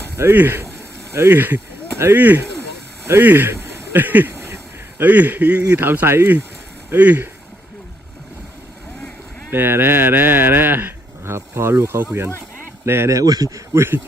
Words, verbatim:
Ay, ay, ay, ay, ay,ทำใส่เอ้ยแน่แน่แน่แน่ครับพอลูกเขาคุยกันแน่แน่อุ้ยอุ้ย